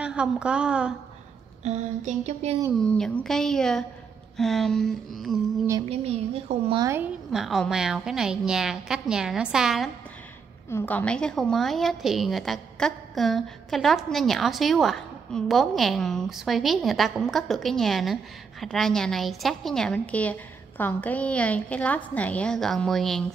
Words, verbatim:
không có uh, chen chúc với những cái uh, um, giống như những cái khu mới mà ồn ào. Cái này nhà cách nhà nó xa lắm. Còn mấy cái khu mới á, thì người ta cất uh, cái lót nó nhỏ xíu à, bốn ngàn square feet người ta cũng cất được cái nhà nữa. Thật ra nhà này sát cái nhà bên kia, còn cái cái lót này á, gần mười ngàn